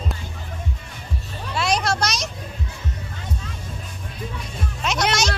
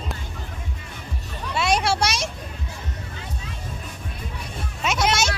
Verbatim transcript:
ไปเข้าไปไปเข้าไป